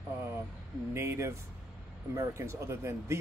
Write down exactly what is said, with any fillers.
uh, Native Americans other than the